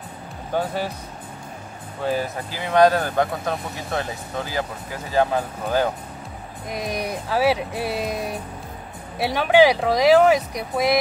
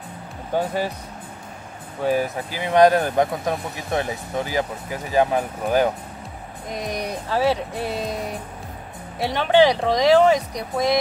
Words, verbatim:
Entonces, pues aquí mi madre les va a contar un poquito de la historia, por qué se llama el rodeo. Eh, a ver, eh, el nombre del rodeo es que fue